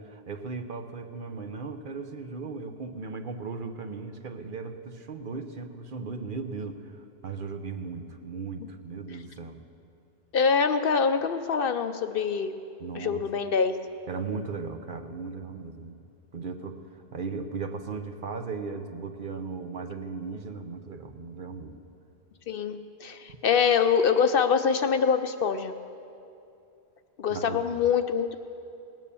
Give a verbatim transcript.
Aí eu falei, falei pra minha mãe, não, eu quero esse jogo. Eu, minha mãe comprou o jogo pra mim, acho que ele era do PlayStation dois, tinha PlayStation dois, meu Deus. Mas eu joguei muito, muito, meu Deus do céu. É, eu nunca, eu nunca me falaram sobre Nossa, o jogo do Ben dez. Era muito legal, cara, muito legal mesmo. Podia, aí eu podia passando de fase, aí ia desbloqueando mais alienígena, muito legal, muito legal mesmo. Sim. É, eu, eu gostava bastante também do Bob Esponja. Gostava ah, muito, muito.